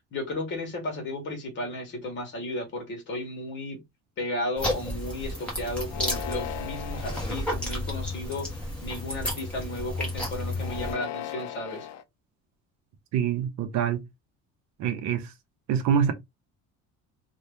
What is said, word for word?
Yo creo que en ese pasatiempo principal necesito más ayuda porque estoy muy pegado o muy estoqueado con los mismos artistas. No he conocido ningún artista nuevo contemporáneo que me llame la atención, ¿sabes? Sí, total. Eh, es, es como esa,